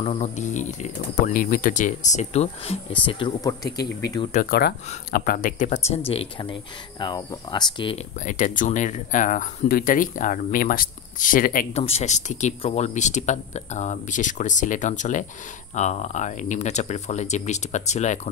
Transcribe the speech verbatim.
নদীর উপর নির্মিত যে সেতু, এই সেতুর উপর থেকে এই ভিডিওটা করা। আপনারা দেখতে পাচ্ছেন যে এখানে আজকে এটা জুনের দুই তারিখ, আর মে মাসের একদম শেষ থেকেই প্রবল বৃষ্টিপাত, বিশেষ করে সিলেট অঞ্চলে, আর নিম্নচাপের ফলে যে বৃষ্টিপাত ছিল এখন